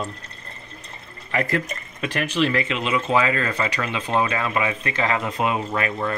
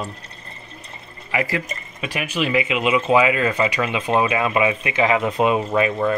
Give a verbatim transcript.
Um, I could potentially make it a little quieter if I turn the flow down, but I think I have the flow right where I